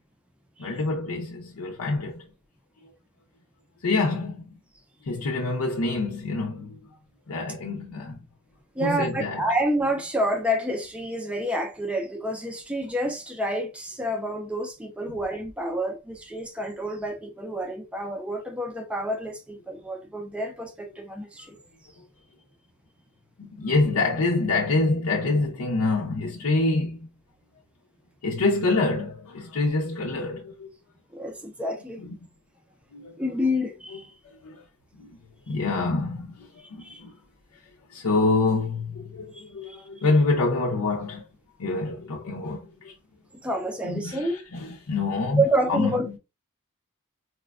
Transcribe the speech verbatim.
Multiple places, you will find it. So yeah, history remembers names, you know. That I think. Uh, who Yeah, said but that? I am not sure that history is very accurate because history just writes about those people who are in power. History is controlled by people who are in power. What about the powerless people? What about their perspective on history? Yes, that is that is that is the thing now. History history is colored. History is just colored. Yes, exactly. Indeed. Yeah. So when we were talking about what? We were talking about Thomas Edison. no We're talking about Thomas.